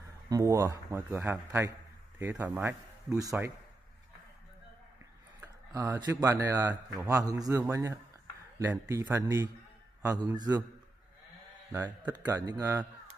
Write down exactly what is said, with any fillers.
mua ngoài cửa hàng thay, thế thoải mái, đuôi xoáy. À, chiếc bàn này là hoa hướng dương bác nhé, đèn Tiffany hoa hướng dương. Đấy, tất cả những uh,